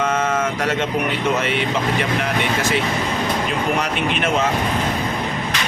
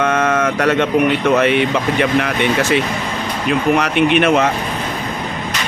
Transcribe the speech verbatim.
Uh, talaga pong ito ay back job natin kasi yung pong ating ginawa